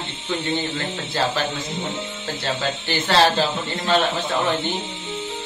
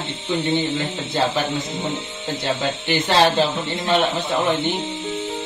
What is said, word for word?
dikunjungi oleh pejabat, meskipun pejabat desa ataupun ini malah masya Allah ini